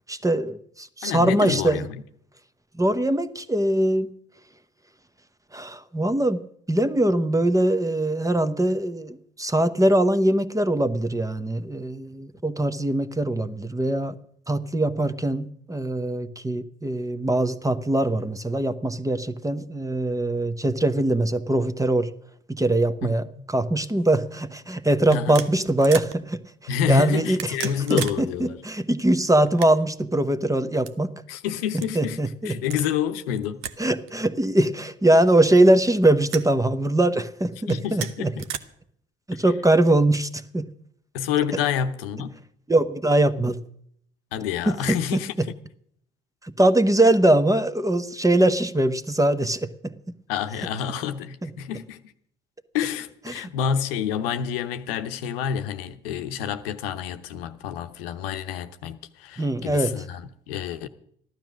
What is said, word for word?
İşte Aynen, sarma nedir zor işte. yemek? Zor yemek, eee valla bilemiyorum böyle eee, herhalde eee, saatleri alan yemekler olabilir yani. Eee, o tarz yemekler olabilir veya tatlı yaparken eee, ki eee, bazı tatlılar var mesela yapması gerçekten eee çetrefilli mesela profiterol bir kere Hı hı. yapmaya kalkmıştım da etraf Aha. batmıştı baya. Yani Tiramisu da zor diyorlar. iki üç saatimi almıştı profiterol yapmak. E, güzel olmuş muydu? Yani o şeyler şişmemişti tam hamurlar. Çok garip olmuştu. E, Sonra bir daha yaptın mı? Yok bir daha yapmadım. Hadi ya. Tadı güzeldi ama o şeyler şişmemişti sadece. Ah ya. Bazı şey yabancı yemeklerde şey var ya hani e, şarap yatağına yatırmak falan filan marine etmek Hı, evet. gibisinden.